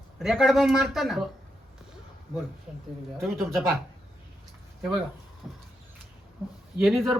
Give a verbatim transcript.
record bomb मारता ना बोल तुम्ही तुमचं पा हे बघा यांनी जर